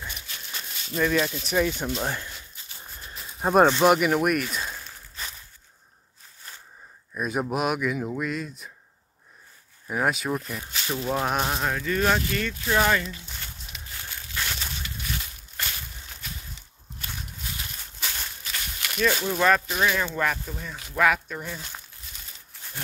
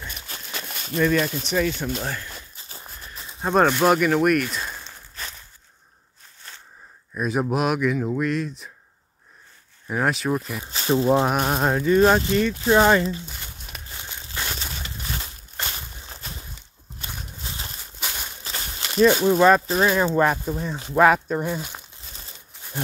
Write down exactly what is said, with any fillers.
Maybe I can save somebody. How about a bug in the weeds? There's a bug in the weeds, and I sure can. So why do I keep trying? Yeah, we wiped around, wiped around, wiped around.